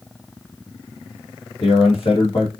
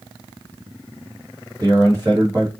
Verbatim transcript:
They are unfettered by